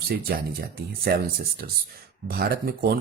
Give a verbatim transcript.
से जानी जाती हैं, सेवन सिस्टर्स। भारत में कौन